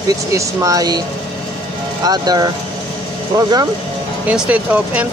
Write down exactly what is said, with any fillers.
which is my other program. Instead of M